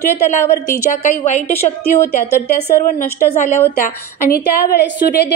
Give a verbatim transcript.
सूर्यतलावरती ज्या काही वाईट शक्ती होत्या तर त्या सर्व नष्ट झाल्या होत्या आणि त्यावेळेस सूर्यदेव